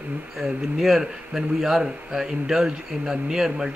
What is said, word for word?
uh, the near when we are uh, indulged in a near multi